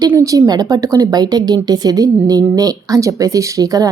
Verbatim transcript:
ఇంటి నుంచి మెడ పట్టుకుని బయటకు గెంటేసేది నిన్నే అని చెప్పేసి శ్రీకర్